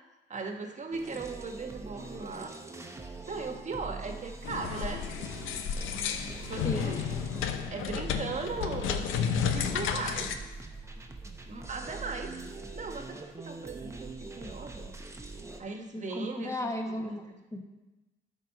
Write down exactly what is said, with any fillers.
Aí depois que eu vi que era um bebê reborn lá. Não, e o pior é que é caro, né? Tipo assim, é brincando. Até mais. Não, mas até pra fazer um preço de cinco reais. Aí eles vendem.